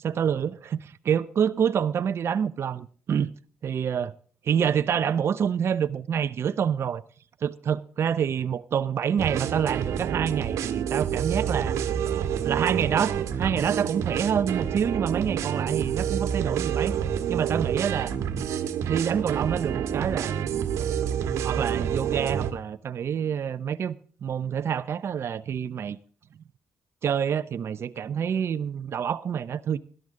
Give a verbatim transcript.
sao ta lười kiểu cuối cuối tuần tao mới đi đánh một lần. Thì ờ, hiện giờ thì tao đã bổ sung thêm được một ngày giữa tuần rồi. Thực thực ra thì một tuần bảy ngày mà tao làm được có hai ngày thì tao cảm giác là là hai ngày đó hai ngày đó tao cũng khỏe hơn một xíu, nhưng mà mấy ngày còn lại thì nó cũng không thay đổi gì mấy. Nhưng mà tao nghĩ là đi đánh cầu lông nó được một cái là hoặc là yoga, hoặc là tao nghĩ ờ, mấy cái môn thể thao khác á, là khi mày chơi á, thì mày sẽ cảm thấy đầu óc của mày nó thư